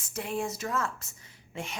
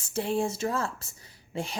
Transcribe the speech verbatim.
stay as drops. They